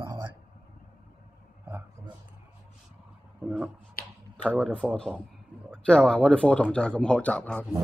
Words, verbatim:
拿来啊咁樣咁樣睇我哋課堂，即係話我哋課堂就係咁學習啊咁。